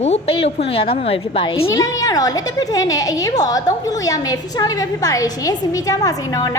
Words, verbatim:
ပိတ်လို့ဖွင့်လို့ရတော့မှာဖြစ်ပါတယ်ရှင်ဒီနေ့လည်းရတော့လက်တစ်ဖက်ထဲနဲ့အေးပေါ်အသုံးပြုလို့ရမယ် feature လေးပဲဖြစ်ပါတယ်ရှင်စီမီကြပါစေနော်